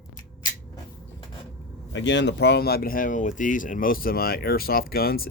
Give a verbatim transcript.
Again, the problem I've been having with these and most of my airsoft guns